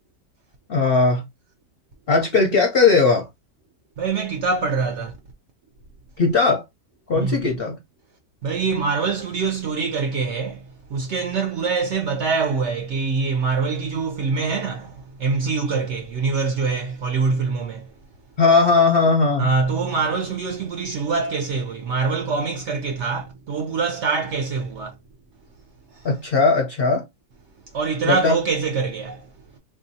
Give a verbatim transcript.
आ, आजकल क्या कर रहे हो आप? भाई मैं किताब पढ़ रहा था। किताब? कौन सी हम्म। किताब? भाई ये मार्वल स्टूडियो स्टोरी करके है। उसके अंदर पूरा ऐसे बताया हुआ है कि ये मार्वल की जो फिल्में हैं ना, एमसीयू करके यूनिवर्स जो है हॉलीवुड फिल्मों में। हाँ हाँ हाँ हाँ। हाँ, तो वो मार्वल स्टूडियोज की पूरी शुरुआत कैसे हुई, मार्वल कॉमिक्स करके था, तो वो पूरा स्टार्ट कैसे हुआ अच्छा अच्छा। और इतना ग्रो बता। कैसे कर गया।